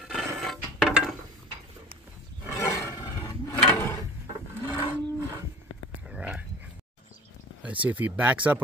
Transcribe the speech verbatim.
All right. Let's see if he backs up